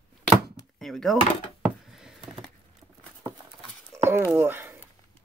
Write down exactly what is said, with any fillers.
There we go. Oh,